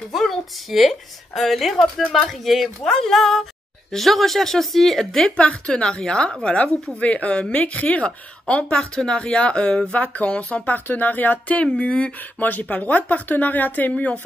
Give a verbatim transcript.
volontiers euh, les robes de mariée. Voilà. Je recherche aussi des partenariats. Voilà, vous pouvez euh, m'écrire en partenariat euh, vacances, en partenariat Temu. Moi, j'ai pas le droit de partenariat Temu en fait.